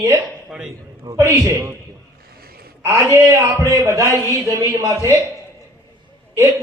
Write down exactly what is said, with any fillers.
પડી છે. આજે આપણે બધા ઈ જમીન માથે એક